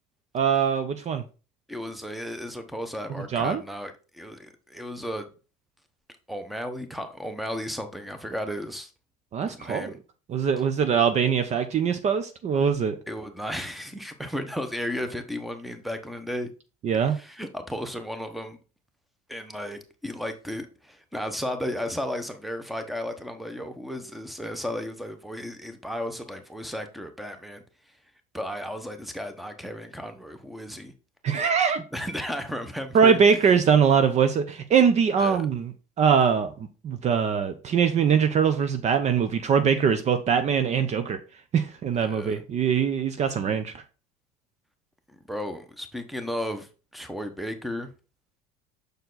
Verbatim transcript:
Uh, which one? It was a it's supposed to have our John? cotton out. It was it was a O'Malley Co- O'Malley something. I forgot his Well, that's his name. cold. Was it was it an Albania Fact Genius post? What was it? It was not. Remember those Area fifty-one memes back in the day? Yeah. I posted one of them and like he liked it. Now I saw that I saw like some verified guy liked it. I'm like, yo, who is this? And I saw that he was like the voice. His bio said like voice actor of Batman. But I, I was like, this guy's not Kevin Conroy. Who is he? And then I Troy remember. Baker's done a lot of voices in the Yeah. um uh the Teenage Mutant Ninja Turtles versus Batman movie. Troy Baker is both Batman and Joker in that Yeah. movie. He, he's got some range. Bro, speaking of Troy Baker,